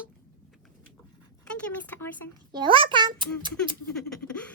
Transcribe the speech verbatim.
Thank you, Mister Orson. You're welcome.